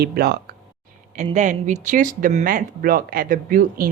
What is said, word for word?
block. And then we choose the math block at the built-in